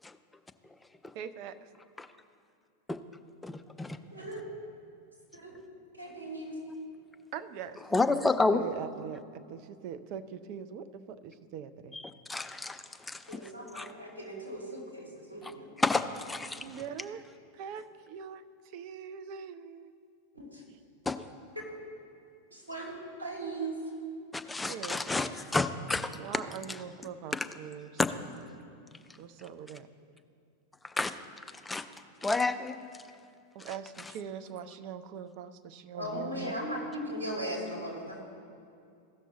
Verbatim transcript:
Hey, Fats. I got Why the fuck I said after that. After she said, tuck your tears. What the fuck did she say after that? Better pack your tears in. Yeah. Why are you on Clubhouse tears? What's up with that? What happened? I'm asking Tears why she on Clubhouse because she on. Oh, man, I'm not keeping your ass on.